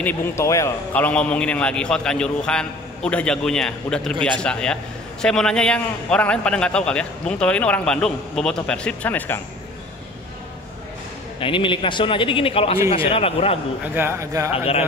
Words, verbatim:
Ini Bung Toel, kalau ngomongin yang lagi hot Kanjuruhan, udah jagonya, udah terbiasa ya. Saya mau nanya yang orang lain pada nggak tahu kali ya, Bung Toel ini orang Bandung, bobotoh Persib, sanes Kang. Nah ini milik nasional, jadi gini kalau aset iya. nasional ragu-ragu. Agak, agak, agak, agak